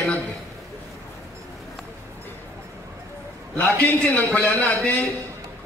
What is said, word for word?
nagbe lakin tin nan kwala na de